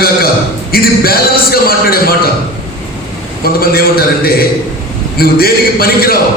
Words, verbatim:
ఇది బ్యాలెన్స్ గా మాట్లాడే మాట. కొంతమంది ఏమంటారంటే నువ్వు దేనికి పనికిరావు,